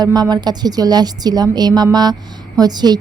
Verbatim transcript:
মামার কাছে চলে আসছিলাম। এই মামা হচ্ছে